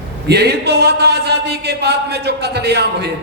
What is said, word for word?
यही तो हुआ था आजादी के बाद में जो कत्लेआम हुए।